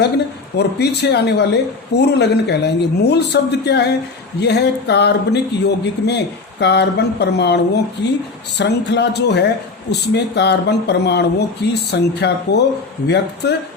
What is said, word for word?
लग्न और पीछे आने वाले पूर्व लग्न कहलाएंगे। मूल शब्द क्या है? यह है कार्बनिक यौगिक में कार्बन परमाणुओं की श्रृंखला जो है उसमें कार्बन परमाणुओं की संख्या को व्यक्त